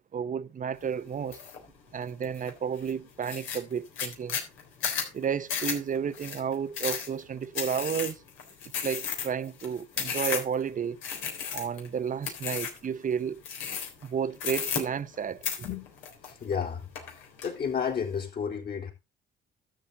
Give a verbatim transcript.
uh, would matter most. And then I probably panicked a bit, thinking, did I squeeze everything out of those twenty-four hours? It's like trying to enjoy a holiday on the last night. You feel both grateful and sad. Yeah, just imagine the story we'd